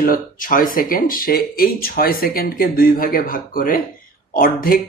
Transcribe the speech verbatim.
ছিল ছয় সেকেন্ড, সে এই ছয় সেকেন্ডকে দুই ভাগে ভাগ করে অর্ধেক